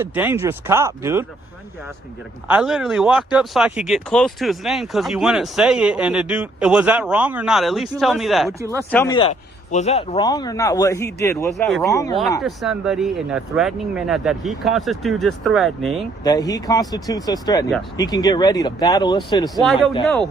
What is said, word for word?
a dangerous cop, dude. I literally walked up so I could get close to his name because he wouldn't say it, okay. And the dude, was that wrong or not? At least tell me that. Tell me that. Was that wrong or not? What he did, was that wrong or not? If you walk to somebody in a threatening manner that he constitutes as threatening, that he constitutes as threatening, yes. He can get ready to battle a citizen. Well, I don't know.